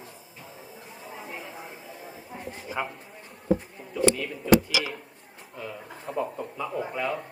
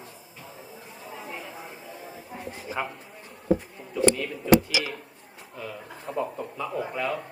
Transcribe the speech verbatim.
ครับจุดนี้เป็นจุดที่เออเขาบอกตกหน้าอกแล้ว